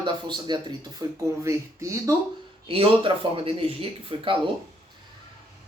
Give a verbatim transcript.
da força de atrito foi convertido em outra forma de energia, que foi calor.